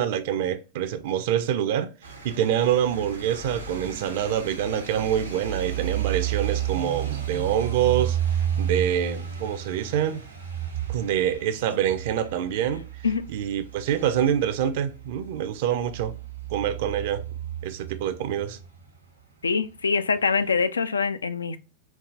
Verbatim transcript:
en la que me mostró este lugar y tenían una hamburguesa con ensalada vegana que era muy buena y tenían variaciones como de hongos, de, ¿cómo se dice? De esta berenjena también. Y pues sí, bastante interesante. Me gustaba mucho comer con ella este tipo de comidas. Sí, sí, exactamente. De hecho, yo en, en mis